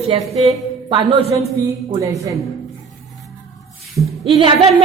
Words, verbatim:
fierté par nos jeunes filles collégiennes. Il y avait